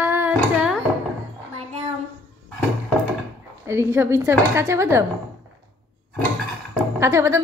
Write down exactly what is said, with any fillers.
কাঁচা বাদাম। এটা কি সব ইনসাফের কাঁচা বাদাম? কাঁচা বাদাম